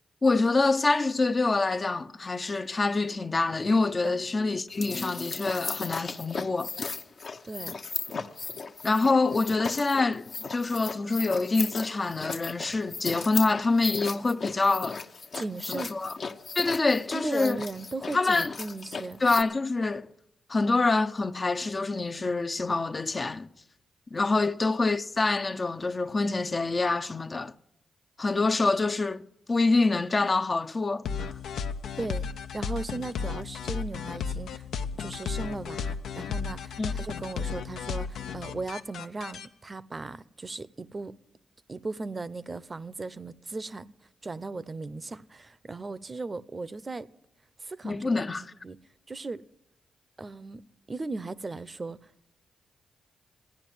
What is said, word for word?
我觉得三十岁对我来讲还是差距挺大的，因为我觉得生理心理上的确很难同步。对，然后我觉得现在就说怎么说，有一定资产的人士结婚的话，他们也会比较谨慎，怎么说？对对对，就艺人是人都会谨他们，慎一些。对啊，就是很多人很排斥，就是你是喜欢我的钱，然后都会在那种就是婚前协议啊什么的，很多时候就是不一定能占到好处。对，然后现在主要是这个女孩已经就是生了娃，然后呢，她就跟我说，她说，呃，我要怎么让她把就是一部一部分的那个房子什么资产转到我的名下，然后其实我我就在思考这个问你不能。题，就是，嗯，一个女孩子来说，